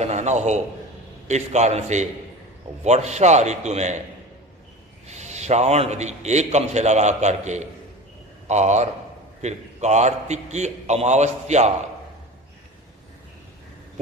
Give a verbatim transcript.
न हो, इस कारण से वर्षा ऋतु में श्रावण नदी एकम से लगा करके और फिर कार्तिक की अमावस्या